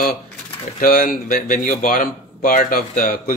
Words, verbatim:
So turn when your bottom part of the